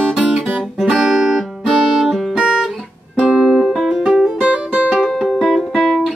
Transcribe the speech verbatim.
(no speech)